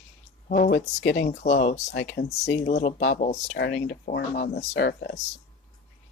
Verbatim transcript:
Oh, it's getting close. I can see little bubbles starting to form on the surface.